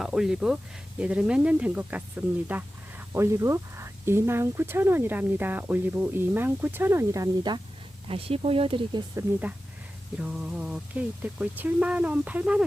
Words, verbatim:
올리브 얘들은 몇 년 된 것 같습니다. 올리브 이만 구천 원이랍니다. 올리브 이만 구천 원이랍니다. 다시 보여드리겠습니다. 이렇게 이때꿀 칠만 원, 팔만 원